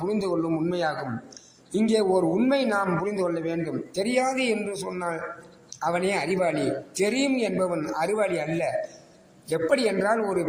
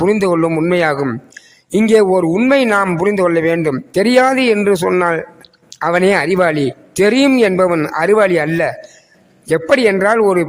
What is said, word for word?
புரிந்து கொள்ளும் உண்மையாகும். இங்கே ஓர் உண்மை நாம் புரிந்து கொள்ள வேண்டும். தெரியாது என்று சொன்னால் அவனே அறிவாளி, தெரியும் என்பவன் அறிவாளி அல்ல. எப்படி என்றால், ஒரு